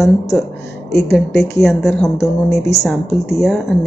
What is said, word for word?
तुरंत एक घंटे के अंदर हम दोनों ने भी सैंपल दिया।